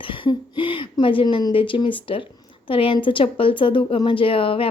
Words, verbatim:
आहेत माझे नंदेचे मिस्टर. तर यांचं चप्पलचं दु म्हणजे व्याप